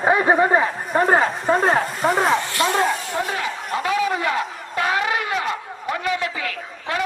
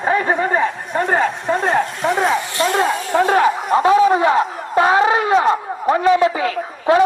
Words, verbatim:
right சந்திர சந்திர சந்திர சந்திர சந்திர சந்திர அபாரமையா பாறையா கொல்லம்பட்டி